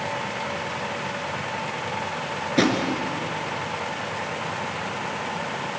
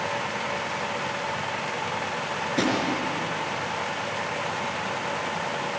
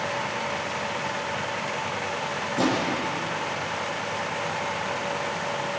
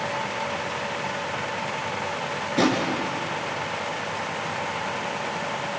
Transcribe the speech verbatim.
(no speech)